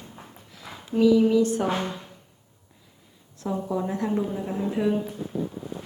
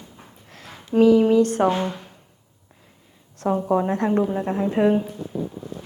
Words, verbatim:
มีมีสองสองก้อนนะทางดุมแล้วก็ทางเทิง